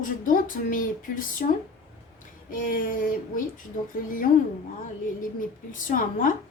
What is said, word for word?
Je dompte mes pulsions. Et oui, je dompte le lion, hein, les, les, mes pulsions à moi.